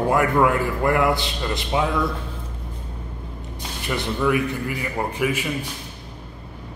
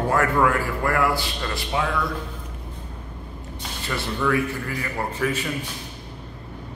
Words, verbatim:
A wide variety of layouts at Aspire, which has a very convenient location